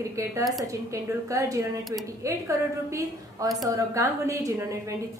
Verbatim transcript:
cricketer Sachin Tendulkar जिन्होंने अट्ठाईस crore rupees और सौरव गांगुली जिन्होंने तेईस